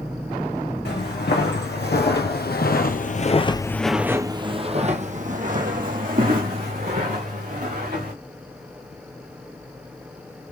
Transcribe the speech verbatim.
(no speech)